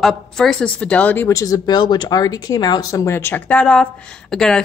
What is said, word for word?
Up first is Fidelity, which is a bill which already came out, so I'm going to check that off. Again,